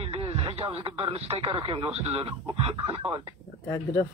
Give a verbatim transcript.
الحجاب زكبر نستيكرك يوم دوس دزلو كاغدف